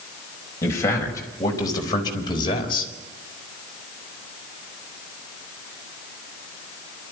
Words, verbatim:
In fact, what does the Frenchman possess?